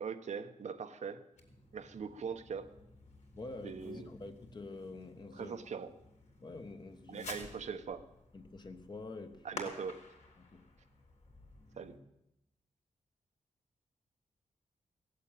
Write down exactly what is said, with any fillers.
Ok, bah parfait. Merci beaucoup en tout cas. Ouais, avec plaisir. C'est Bah écoute, euh, on, on se dit très à une- inspirant. ouais, on, on se dit à Et à une prochaine fois. une prochaine fois et À puis bientôt. à plus. Salut.